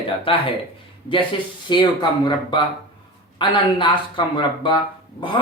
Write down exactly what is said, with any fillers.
जाता है। जैसे सेव का मुरब्बा, अनानास का मुरब्बा बहुत